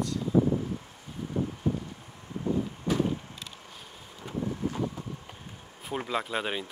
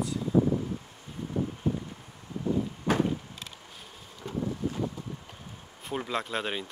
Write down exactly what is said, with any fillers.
Full black leather interior.